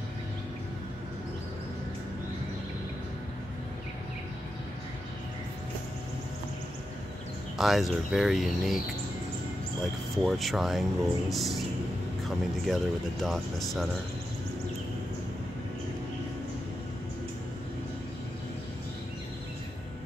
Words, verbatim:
Eyes are very unique, like four triangles coming together with a dot in the center.